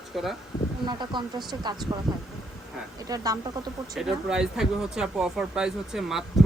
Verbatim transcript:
করা ওনাটা কন্ট্রাস্টের কাজ করা থাকবে। হ্যাঁ, এটার দামটা কত পড়ছে? এটার প্রাইস থাকবে হচ্ছে আপু, অফার প্রাইস হচ্ছে মাত্র